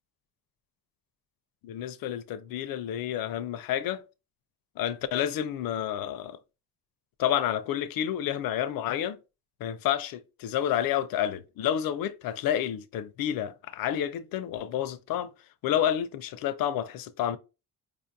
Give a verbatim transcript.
بالنسبة للتتبيلة اللي هي أهم حاجة، أنت لازم آه، طبعا على كل كيلو ليها معيار معين، ما ينفعش تزود عليه أو تقلل. لو زودت هتلاقي التتبيلة عالية جدا وهتبوظ الطعم، ولو قللت مش هتلاقي طعم وهتحس الطعم